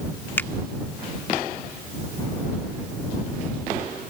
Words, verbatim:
(no speech)